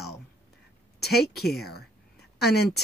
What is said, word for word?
Take care, and until